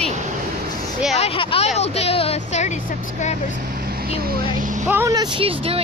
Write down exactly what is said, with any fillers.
Yeah. I, ha I will do a thirty subscribers giveaway. Bonus he's doing.